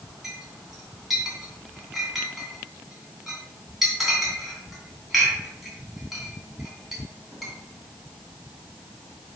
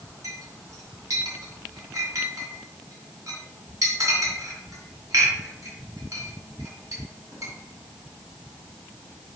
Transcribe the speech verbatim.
(no speech)